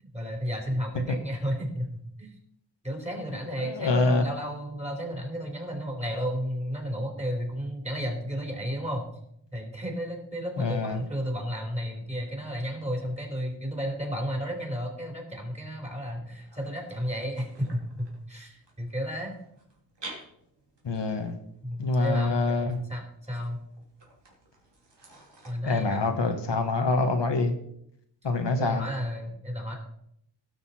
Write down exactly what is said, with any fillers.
gọi là bây giờ sinh hoạt phải cắt nhau ấy. Kiểu sáng thì tôi rảnh thì sáng Ờ, lâu lâu lâu lâu sáng tôi rảnh cái tôi nhắn tin nó một lèo luôn, nó là ngủ mất tiêu thì cũng chẳng là giờ kêu nó dậy đúng không, thì cái tới, lúc- tới lúc mà tôi à, bận trưa tôi bận làm này kia cái nó lại nhắn tôi, xong cái tôi kiểu tôi đang, đang bận mà nó rất nhanh được, cái tôi đáp chậm cái nó bảo là sao tôi đáp chậm vậy. kiểu kiểu thế. à, nhưng mà Em không kiểu sao sao rồi nói Ê, gì bạn bạn. ông sao ông nói ông, ông nói đi, ông định nói em sao? hỏi là em là hỏi